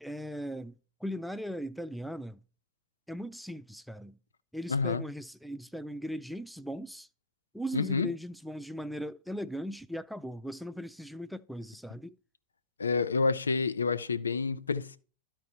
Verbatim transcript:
É, culinária italiana é muito simples, cara. Eles pegam, Aham. rece- eles pegam ingredientes bons, usam os Uhum. ingredientes bons de maneira elegante e acabou. Você não precisa de muita coisa, sabe? É, eu achei, eu achei bem preciso.